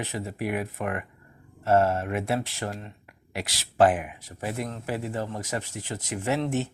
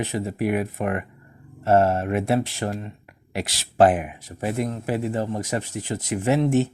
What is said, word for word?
should the period for uh, redemption expire. So, pwedeng, pwede daw mag-substitute si vendi